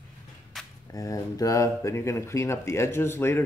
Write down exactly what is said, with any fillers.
And uh, then you're going to clean up the edges later.